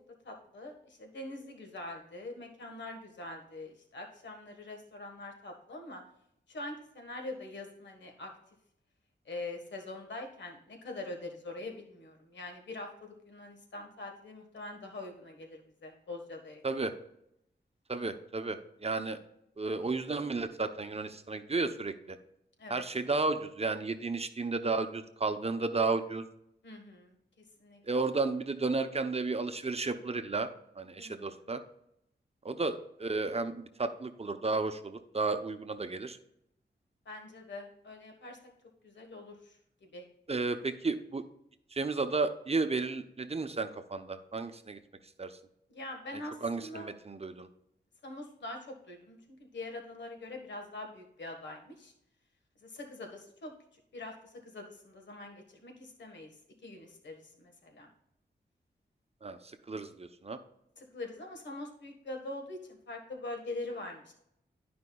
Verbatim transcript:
Çok da tatlı. İşte denizi güzeldi, mekanlar güzeldi, işte akşamları restoranlar tatlı ama şu anki senaryoda yazın hani aktif e, sezondayken ne kadar öderiz oraya bilmiyorum. Yani bir haftalık Yunanistan tatili muhtemelen daha uyguna gelir bize Bozcaada'ya göre. Tabii, tabii, tabii. Yani e, o yüzden millet zaten Yunanistan'a gidiyor ya sürekli. Her Evet. şey daha ucuz. Yani yediğin içtiğinde daha ucuz, kaldığında daha ucuz. Hı hı, E kesinlikle. oradan bir de dönerken de bir alışveriş yapılır illa. Hani Hı eşe hı. dosta. O da e, hem bir tatlılık olur, daha hoş olur, daha uyguna da gelir. Bence de öyle yaparsak çok güzel olur gibi. E, peki bu gideceğimiz adayı belirledin mi sen kafanda? Hangisine gitmek istersin? Ya ben En çok hangisinin aslında metnini duydun? Samos'u daha çok duydum. Çünkü diğer adalara göre biraz daha büyük bir adaymış. Mesela Sakız Adası çok küçük. Bir hafta Sakız Adası'nda zaman geçirmek istemeyiz. İki gün isteriz mesela. Ha, sıkılırız diyorsun ha. Sıkılırız ama Samos büyük bir ada olduğu için farklı bölgeleri varmış.